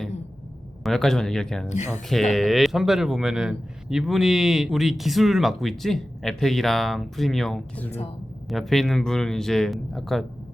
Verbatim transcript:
음. 여기까지만 얘기할게. 하는. 오케이. 선배를 보면은 이분이 우리 기술을 맡고 있지? 에펙이랑 프리미엄 기술을. 그쵸. 옆에 있는 분은 이제 아까